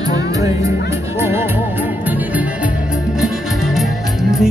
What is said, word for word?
rainbow.